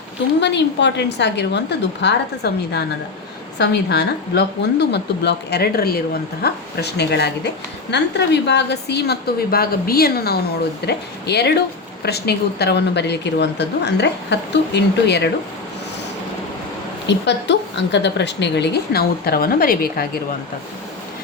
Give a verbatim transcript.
ತುಂಬಾ ಇಂಪಾರ್ಟೆಂಟ್ಸ್ ಆಗಿರುವಂಥದ್ದು ಭಾರತ ಸಂವಿಧಾನದ ಸಂವಿಧಾನ ಬ್ಲಾಕ್ ಒಂದು ಮತ್ತು ಬ್ಲಾಕ್ ಎರಡರಲ್ಲಿರುವಂತಹ ಪ್ರಶ್ನೆಗಳಾಗಿದೆ. ನಂತರ ವಿಭಾಗ ಸಿ ಮತ್ತು ವಿಭಾಗ ಬಿ ಅನ್ನು ನಾವು ನೋಡಿದ್ರೆ ಎರಡು ಪ್ರಶ್ನೆಗೆ ಉತ್ತರವನ್ನು ಬರೀಲಿಕ್ಕಿರುವಂಥದ್ದು, ಅಂದರೆ ಹತ್ತು ಇಂಟು ಎರಡು ಇಪ್ಪತ್ತು ಅಂಕದ ಪ್ರಶ್ನೆಗಳಿಗೆ ನಾವು ಉತ್ತರವನ್ನು ಬರೀಬೇಕಾಗಿರುವಂಥದ್ದು.